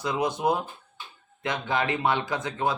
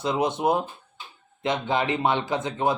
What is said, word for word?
सर्वस्व त्या गाडी मालकाचं किंवा